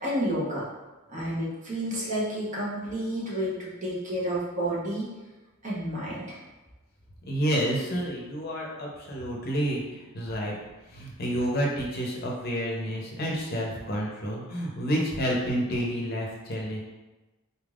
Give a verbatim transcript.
and yoga, and it feels like a complete way to take care of body and mind. Yes, you are absolutely right. Yoga teaches awareness and self control, which help in daily life challenge.